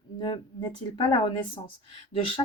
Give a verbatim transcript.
ne, n'est-il pas la renaissance de chaque